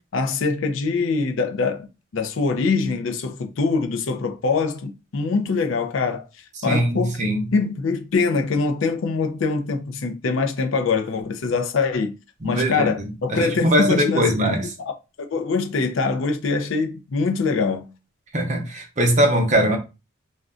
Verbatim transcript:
acerca de, da, da, da sua origem, do seu futuro, do seu propósito. Muito legal, cara. Olha, Sim, pô, sim. que, que pena que eu não tenho como ter um tempo assim, ter mais tempo agora, que eu vou precisar sair. Mas, Beleza. cara, eu A gente pretendo conversa continuar depois esse mais. papo. Eu go- gostei, tá? Gostei, achei muito legal. Pois tá bom, cara.